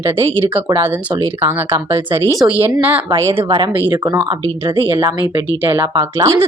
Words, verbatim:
இருக்கக்கூடாதுன்னு சொல்லியிருக்காங்க compulsory. So என்ன வயது வரம்பு இருக்கணும் அப்படின்றது எல்லாமே இப்போ டீட்டெயிலாக பார்க்கலாம். இந்த